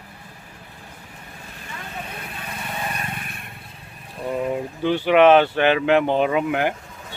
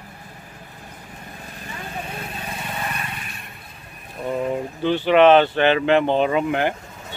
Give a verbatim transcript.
और दूसरा शहर में मुहर्रम में